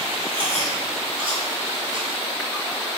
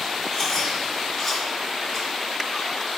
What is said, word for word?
(no speech)